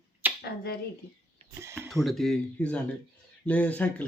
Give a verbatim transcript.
आजारी ती थोडं ते हे झालंय लय सायकल